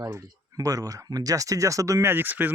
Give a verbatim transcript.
आणली. बरोबर. म्हणजे जास्तीत जास्त तुम्ही मॅजिक स्प्रे